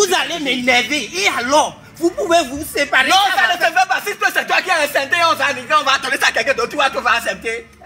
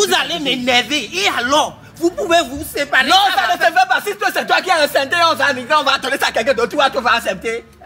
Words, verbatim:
Vous allez m'énerver et alors vous pouvez vous séparer. Non, ça ne se fait pas. Si c'est toi qui as un synthé, on va on va donner ça à quelqu'un d'autre, tu vas te faire un synthé.